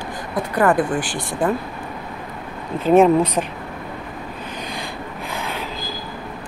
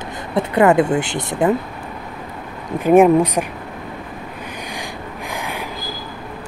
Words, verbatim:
подкрадывающийся, да? Например, мусор.